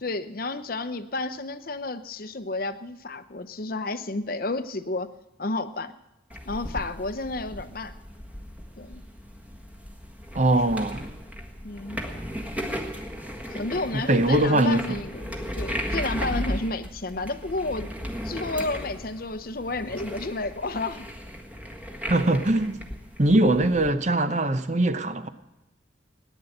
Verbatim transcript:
对，然后只要你办申根签的起始国家不是法国，其实还行，北欧几国很好办，然后法国现在有点慢。对。哦。嗯。可能对我们来说最难办的，对，最难办的可能是美签吧。但不过我自从我有了美签之后，其实我也没什么去美国了。你有那个加拿大的枫叶卡的话？